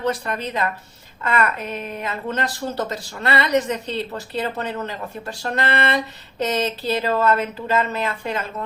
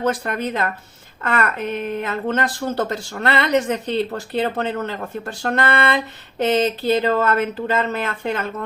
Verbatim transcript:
vuestra vida a eh, algún asunto personal, es decir, pues quiero poner un negocio personal, eh, quiero aventurarme a hacer algo